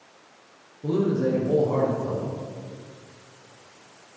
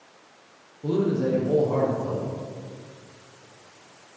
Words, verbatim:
Blue is a wholehearted puzzle.